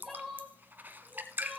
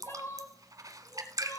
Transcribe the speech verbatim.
(no speech)